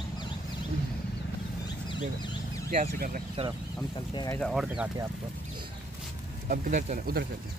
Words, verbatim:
देखो क्या से कर रहे हैं। चलो हम चलते हैं, ऐसा और दिखाते हैं आपको। अब किधर चले? उधर चलते हैं।